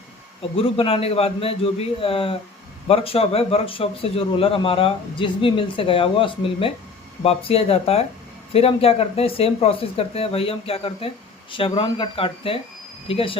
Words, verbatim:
और ग्रुप बनाने के बाद में जो भी वर्कशॉप है, वर्कशॉप से जो रोलर हमारा जिस भी मिल से गया हुआ उस मिल में वापसी आ जाता है। फिर हम क्या करते हैं, सेम प्रोसेस करते हैं, वही हम क्या करते हैं, शेवरॉन कट काटते हैं। ठीक है,